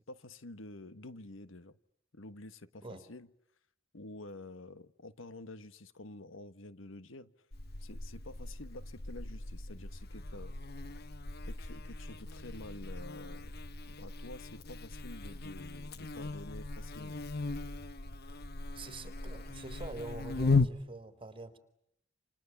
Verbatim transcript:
pas facile de d'oublier déjà. L'oubli, c'est pas Ouais. facile. Ou euh, en parlant d'injustice, comme on vient de le dire, c'est c'est pas facile d'accepter l'injustice. C'est-à-dire si quelqu'un fait quelque quelque chose de très mal euh, à toi, c'est pas facile de, de, de pardonner facilement. C'est ça, c'est ça. Et en, en négatif, euh, on parlait un petit